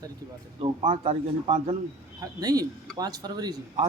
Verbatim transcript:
तारीख की बात है। तो पाँच तारीख यानी पाँच जनवरी नहीं, पाँच फरवरी जी।